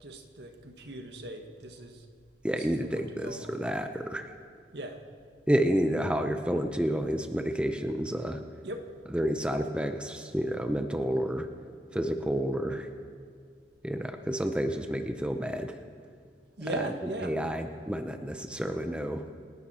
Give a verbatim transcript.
Just the computer say this is. Yeah, you need to take this or that, or. Yeah. Yeah, you need to know how you're feeling too. All these medications. Uh, yep. Are there any side effects? You know, mental or physical, or you know, because some things just make you feel bad. Yeah. Uh, yeah. A I might not necessarily know